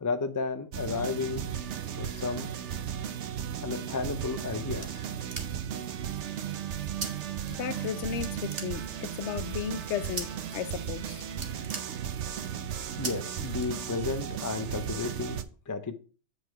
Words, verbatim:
rather than arriving at some unattainable idea. That resonates with me. It's about being present, I suppose. Yes, be present and cultivating gratitude